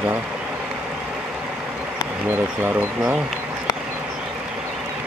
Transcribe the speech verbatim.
v miere klarowna.